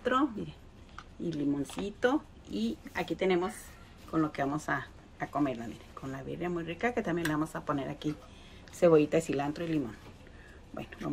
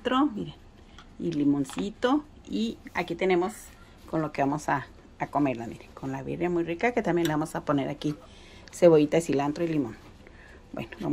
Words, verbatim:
Miren, y limoncito. Y aquí tenemos con lo que vamos a, a comerla, miren, con la birria muy rica, que también le vamos a poner aquí cebollita, cilantro y limón. Bueno, vamos